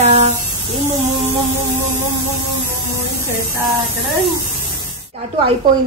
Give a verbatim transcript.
टाटू అయిపోయింది.